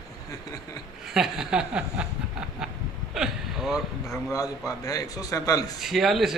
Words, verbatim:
और धर्मराज उपाध्याय एक सौ सैंतालीस छियालीस